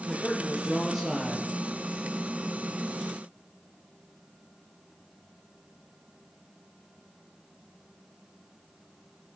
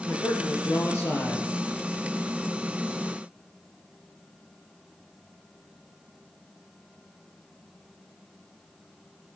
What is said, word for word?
The curtain was drawn aside.